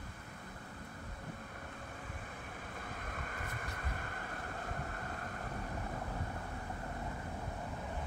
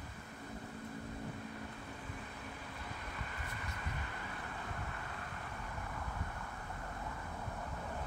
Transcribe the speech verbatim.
(no speech)